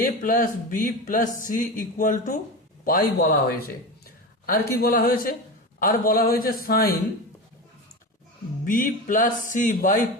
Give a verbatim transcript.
A plus B plus C equal to পাই বলা হয়েছে। আর কি বলা হয়েছে? আর বলা হয়েছে sign B plus C by